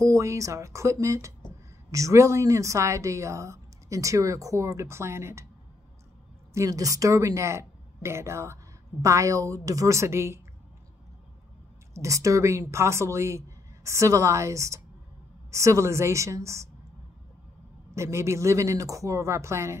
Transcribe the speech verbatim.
toys, our equipment, drilling inside the uh, interior core of the planet, you know, disturbing that, that uh, biodiversity, disturbing possibly civilized civilizations that may be living in the core of our planet.